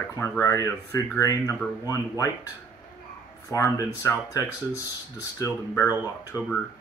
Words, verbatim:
A corn variety of food grain number one white, farmed in South Texas, distilled and barreled October